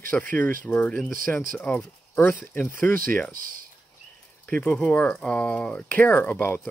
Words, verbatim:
suffused word in the sense of earth enthusiasts, people who are uh, care about the